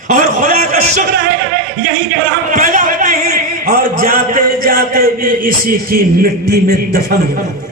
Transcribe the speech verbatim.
और खुदा का शुक्र है यहीं पर हम पैदा होते हैं और जाते जाते भी इसी की मिट्टी में दफन हो जाते हैं।